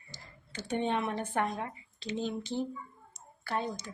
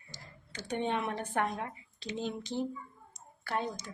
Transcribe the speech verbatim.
तर तुम्ही आम्हाला सांगा की नेमकी काय होतं.